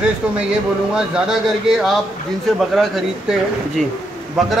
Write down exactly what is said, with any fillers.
तो मैं ये बोलूँगा ज़्यादा करके आप जिनसे बकरा ख़रीदते हैं जी, बकरा